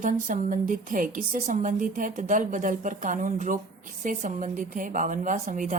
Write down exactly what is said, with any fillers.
धन संबंधित है। किससे संबंधित है? तो दल बदल पर कानून रोक से संबंधित है। बावनवां संविधान